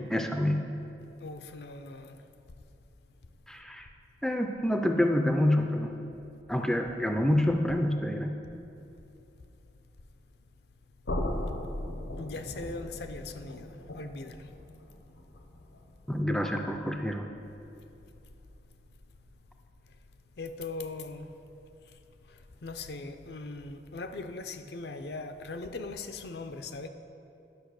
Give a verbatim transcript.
Eso a mí. Uf, no, no. Eh, no te pierdes de mucho, pero. Aunque ganó muchos premios, te diré. Ya sé de dónde salía el sonido. Olvídalo. Gracias por corregirlo. Esto. No sé. Una película así que me haya. Realmente no me sé su nombre, ¿sabes?